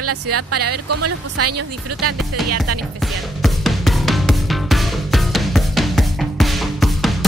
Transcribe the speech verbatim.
la ciudad para ver cómo los posadeños disfrutan de este día tan especial.